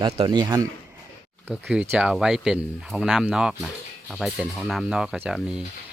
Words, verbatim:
แล้วตัวนี้ฮั่นก็คือจะเอาไว้เป็นห้องน้ำนอกนะเอาไว้เป็นห้องน้ำนอกก็จะมี